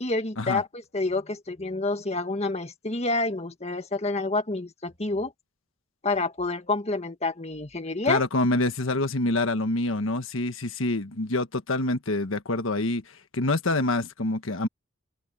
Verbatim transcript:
Y ahorita, Ajá. pues te digo que estoy viendo si hago una maestría y me gustaría hacerla en algo administrativo para poder complementar mi ingeniería. Claro, como me decías, algo similar a lo mío, ¿no? Sí, sí, sí, yo totalmente de acuerdo ahí, que no está de más, como que